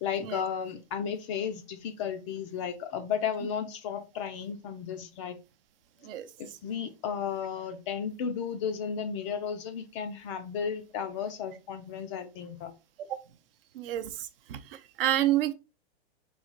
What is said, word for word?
Like Yes. um, I may face difficulties, like, uh, but I will not stop trying from this, right? If Yes. we uh, tend to do this in the mirror also, we can have built our self confidence, I think. uh. Yes. And we